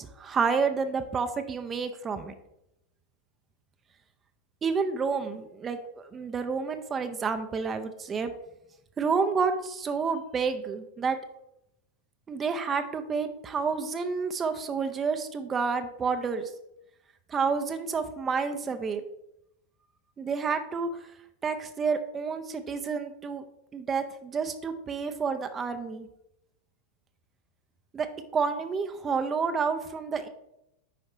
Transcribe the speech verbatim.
higher than the profit you make from it. Even Rome, like mm, the Roman, for example, I would say, Rome got so big that they had to pay thousands of soldiers to guard borders, thousands of miles away. They had to tax their own citizen to death just to pay for the army. The economy hollowed out from the